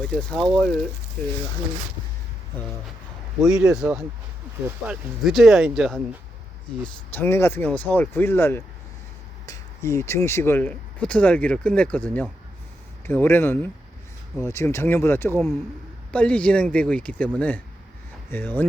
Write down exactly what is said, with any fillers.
어제 사월 한 어, 오 일에서 한 그 빨 늦어야 이제 한 이 작년 같은 경우 사월 구일 날 이 증식을 포트 달기를 끝냈거든요. 올해는 어, 지금 작년보다 조금 빨리 진행되고 있기 때문에 예,